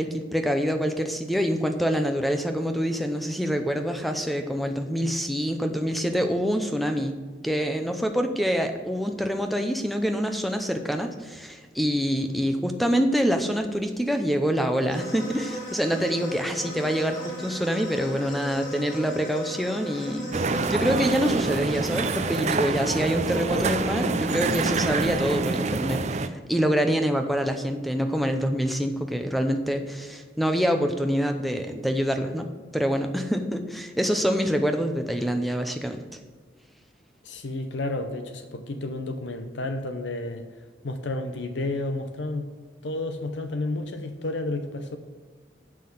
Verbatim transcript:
hay que ir precavido a cualquier sitio. Y en cuanto a la naturaleza, como tú dices, no sé si recuerdas, hace como el dos mil cinco, el dos mil siete hubo un tsunami, que no fue porque hubo un terremoto ahí, sino que en unas zonas cercanas. Y, y justamente en las zonas turísticas llegó la ola. O sea, no te digo que ah, sí te va a llegar justo un tsunami, pero bueno, nada, tener la precaución. Y yo creo que ya no sucedería, ¿sabes? Porque yo digo, ya si hay un terremoto en el mar, yo creo que se sabría todo por internet y lograrían evacuar a la gente, no como en el dos mil cinco, que realmente no había oportunidad de, de ayudarlos, ¿no? Pero bueno, esos son mis recuerdos de Tailandia, básicamente. Sí, claro, de hecho hace poquito vi un documental donde mostraron videos, mostraron todos, mostraron también muchas historias de lo que pasó